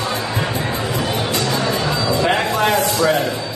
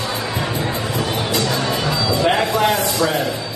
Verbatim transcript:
Back last, Fred.